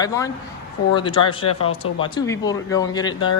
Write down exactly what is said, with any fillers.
sideline for the drive shaft. I was told by two people to go and get it there.